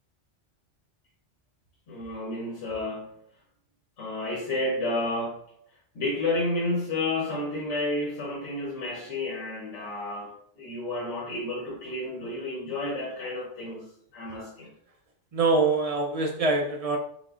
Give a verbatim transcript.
Mm, means uh, uh, I said uh, declaring means uh, something like if something is messy and uh, you are not able to clean. Do you enjoy that kind of things? I'm asking. No, obviously I do not